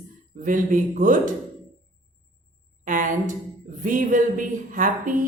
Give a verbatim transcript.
will be good and we will be happy